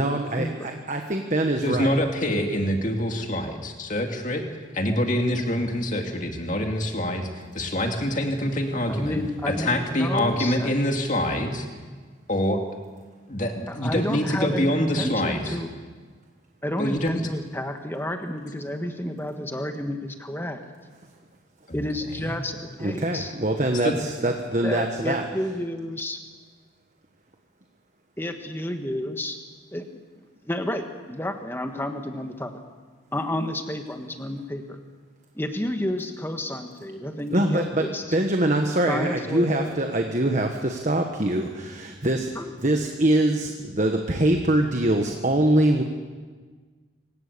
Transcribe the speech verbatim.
I, I think Ben is right. It does not appear in the Google Slides. Search for it. Anybody in this room can search for it. It's not in the slides. The slides contain the complete argument. Attack the argument in the slides, or that you don't, don't need to go beyond the slides. To, I don't well, intend don't... to attack the argument because everything about this argument is correct. It is just the case. Okay. Well, then that's that. Then that that's that. If you use, if you use, it, no, right, exactly. And I'm commenting on the topic, uh, on this paper, on this Roman paper. If you use the cosine theta, then you no, get but, but Benjamin, I'm sorry, I, I do have to. I do have to stop you. This this is the the paper deals only